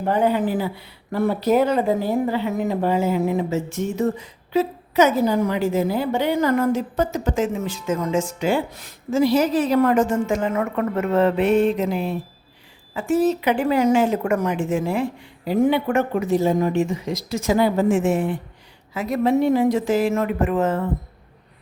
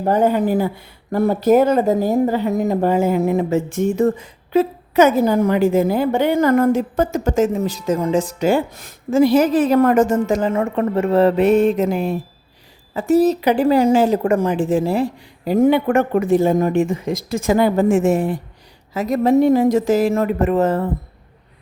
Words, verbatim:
ಬಾಳೆಹಣ್ಣಿನ ನಮ್ಮ ಕೇರಳದ ನೇಂದ್ರ ಹಣ್ಣಿನ ಬಾಳೆಹಣ್ಣಿನ ಬಜ್ಜಿ. ಇದು ಕ್ವಿಕ್ಕಾಗಿ ನಾನು ಮಾಡಿದ್ದೇನೆ. ಬರೀ ನಾನೊಂದು ಇಪ್ಪತ್ತು ಇಪ್ಪತ್ತೈದು ನಿಮಿಷ ತಗೊಂಡಷ್ಟೇ. ಇದನ್ನು ಹೇಗೆ ಹೀಗೆ ಮಾಡೋದು ಅಂತೆಲ್ಲ ನೋಡ್ಕೊಂಡು ಬರುವ. ಬೇಗನೆ ಅತಿ ಕಡಿಮೆ ಎಣ್ಣೆಯಲ್ಲಿ ಕೂಡ ಮಾಡಿದ್ದೇನೆ, ಎಣ್ಣೆ ಕೂಡ ಕುಡ್ದಿಲ್ಲ. ನೋಡಿ ಇದು ಎಷ್ಟು ಚೆನ್ನಾಗಿ ಬಂದಿದೆ. ಹಾಗೆ ಬನ್ನಿ ನನ್ನ ಜೊತೆ ನೋಡಿ ಬರುವ.